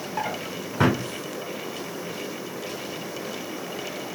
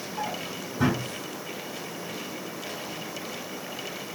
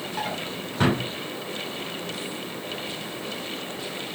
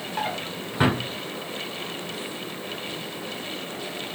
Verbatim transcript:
(no speech)